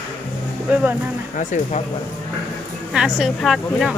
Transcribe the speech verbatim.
ไปเบิ่งทางน่ะหาซื้อพักหาซื้อพักพี่น้อง